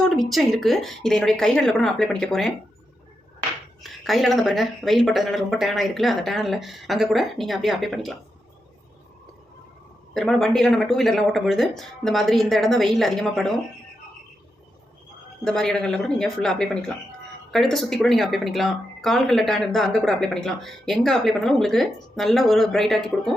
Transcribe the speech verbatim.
மிச்சம் இருக்குது. இதை என்னுடைய கைகளில் கூட நான் அப்ளை பண்ணிக்க போகிறேன். கையிலலாம் அந்த பாருங்கள் வெயில் பட்டதுனால ரொம்ப டேனாக இருக்குல்ல, அந்த டேனில் அங்கே கூட நீங்கள் அப்படியே அப்ளை பண்ணிக்கலாம். பெரும்பாலும் வண்டியெல்லாம் நம்ம டூ வீலர்லாம் ஓட்டும் பொழுது இந்த மாதிரி இந்த இடம் தான் வெயில் அதிகமாக படும். இந்த மாதிரி இடங்களில் கூட நீங்கள் ஃபுல்லாக அப்ளை பண்ணிக்கலாம். கழுத்தை சுற்றி கூட நீங்கள் அப்ளை பண்ணிக்கலாம். கால்களில் டேன் இருந்தால் அங்கே கூட அப்ளை பண்ணிக்கலாம். எங்கே அப்ளை பண்ணாலும் உங்களுக்கு நல்ல ஒரு பிரைட் ஆக்கி கொடுக்கும்.